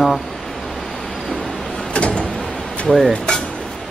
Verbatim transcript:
啊，喂。